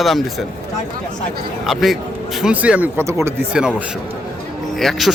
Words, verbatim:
দাম দিচ্ছেন আপনি? শুনছি আমি কত করে দিচ্ছেন অবশ্য একশো